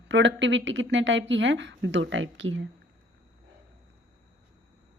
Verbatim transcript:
Productivity कितने type की है, दो टाइप की है।